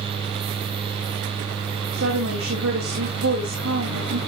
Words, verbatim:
Suddenly she heard a sweet voice calling her.